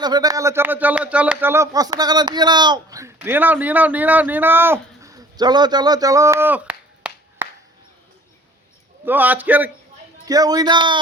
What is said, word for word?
ফেটে গেল। চলো চলো চলো চলো পাঁচশো টাকাটা নিয়ে নাও নিয়ে নাও নিয়ে নাও নিয়ে নাও নিয়ে নাও চলো চলো চলো। তো আজকের কে উইনার?